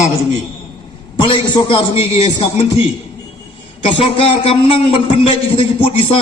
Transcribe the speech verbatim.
jungi balai ke sorkar jungi ke skap menteri ke sorkar kam nang ban pendai kita kiput isa